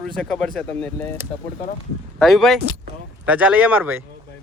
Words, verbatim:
છે ખબર છે તમને એટલે સપોર્ટ કરો. રવિભાઈ રજા લઈએ માર ભાઈ.